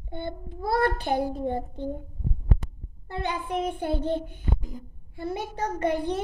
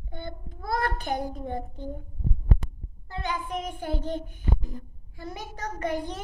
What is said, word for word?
बहुत हेल्दी होती है और ऐसे भी सही है। हमें तो गई